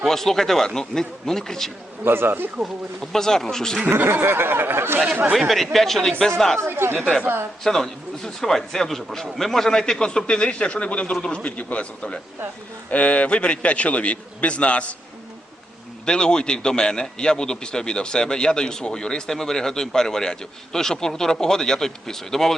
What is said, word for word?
Послухайте вас, ну не, ну не кричіть. Базар. От базар, ну що ж. Значить, виберіть п'ять чоловік без нас. Не треба. Шановні, сховайтеся, я дуже прошу. Ми можемо знайти конструктивне рішення, якщо не будемо друг другу шпильки в колеса вставляти. Е, виберіть п'ять чоловік без нас. Делегуйте їх до мене, я буду після обіду в себе, я даю свого юриста, і ми вигадуємо пару варіантів. Той, що прокуратура погодить, я той підписую. Домовились?